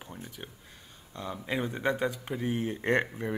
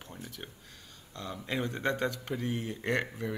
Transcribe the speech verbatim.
pointed to. Um, anyway, that that's pretty it, very